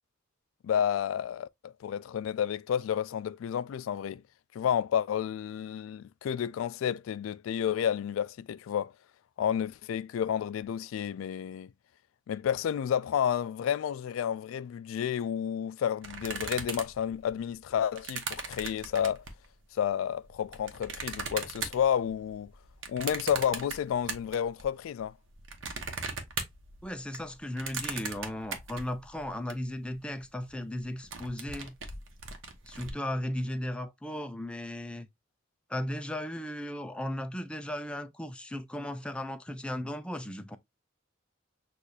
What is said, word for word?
Bah, pour être honnête avec toi, je le ressens de plus en plus en vrai. Tu vois, on parle que de concepts et de théories à l'université, tu vois. On ne fait que rendre des dossiers, mais, mais personne nous apprend à vraiment gérer un vrai budget ou faire des vraies démarches administratives pour créer sa, sa propre entreprise ou quoi que ce soit, ou, ou même savoir bosser dans une vraie entreprise, hein. Ouais, c'est ça ce que je me dis. On, on apprend à analyser des textes, à faire des exposés, surtout à rédiger des rapports, mais t'as déjà eu, on a tous déjà eu un cours sur comment faire un entretien d'embauche, je pense.